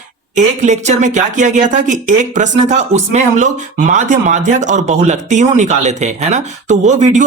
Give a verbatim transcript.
एक लेक्चर में क्या किया गया था कि एक प्रश्न था, उसमें हम लोग माध्य, माध्यक और बहुलक तीनों निकाले थे, है ना। तो वो वीडियो